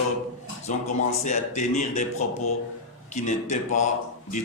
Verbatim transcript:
Ils ont commencé à tenir des propos qui n'étaient pas